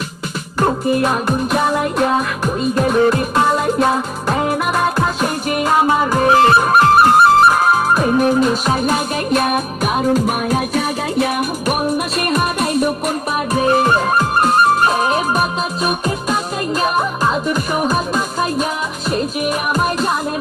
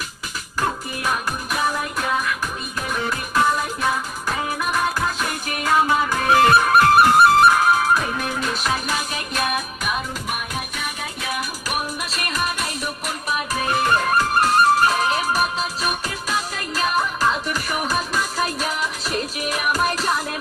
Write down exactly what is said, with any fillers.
বুকে আগুন জ্বালাইয়া কই গেল রে পালাইয়া দেয় না দেখা সে যে আমার রে প্রেমের নেশা লাগাইয়া দারুণ মায়া জাগাইয়া বল না সে হারাইলো কোন পারে বাঁকা চোখে তাকাইয়া আদর সোহাগ মাখাইয়া সে যে আমায় জানে